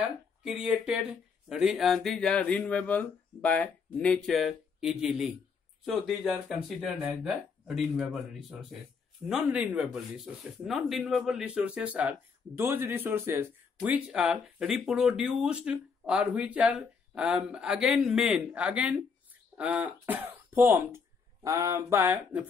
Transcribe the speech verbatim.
are created, re, uh, these are renewable by nature easily. So these are considered as the renewable resources. Non-renewable resources. Non-renewable resources are those resources which are reproduced or which are um, again made, again uh, formed uh, by